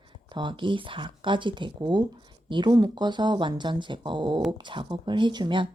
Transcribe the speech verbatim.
더하기 사까지 되고 이로 묶어서 완전 제곱 작업을 해주면